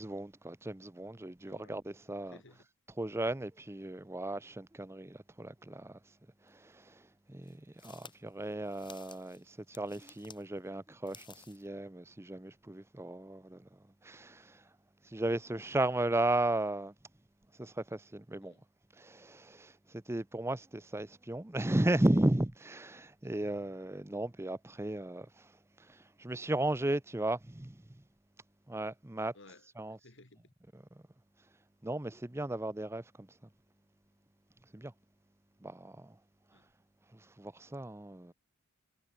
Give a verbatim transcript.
Bond, quoi. James Bond, j'ai dû regarder ça euh, trop jeune, et puis, euh, ouah, Sean Connery, il a trop la classe. Et, ah, purée, euh, il se tire les filles. Moi, j'avais un crush en sixième, si jamais je pouvais faire. Oh là là. Si j'avais ce charme-là, euh, ce serait facile. Mais bon, c'était pour moi, c'était ça, espion. Et euh, non, puis après, euh, je me suis rangé, tu vois. Ouais, maths, sciences. Ouais. euh, Non, mais c'est bien d'avoir des rêves comme ça. C'est bien. Bah, faut faut voir ça, hein.